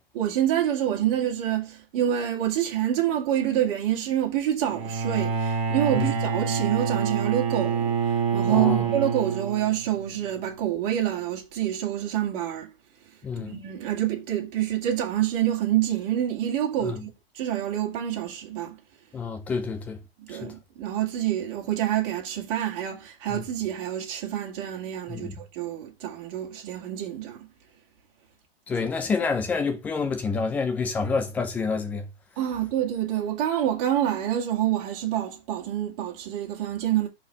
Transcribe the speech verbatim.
我现在就是我现在就是因为我之前这么规律的原因，是因为我必须早睡，因为我必须早起，因为我早上起来要遛狗，然后遛了狗之后要收拾，把狗喂了，然后自己收拾上班儿。嗯嗯啊，就必得必须这早上时间就很紧，因为你一遛狗就嗯至少要遛半个小时吧。啊，对对对，对，是的。然后自己回家还要给它吃饭，还要还要自己还要吃饭，这样那样的就就就早上就时间很紧张。对，那现在呢？现在就不用那么紧张，现在就可以享受到到几点到几点。啊，对对对，我刚我刚来的时候，我还是保保证保持着一个非常健康的